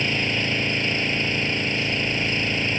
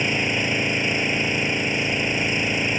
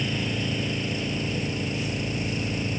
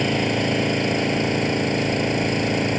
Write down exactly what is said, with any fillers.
(no speech)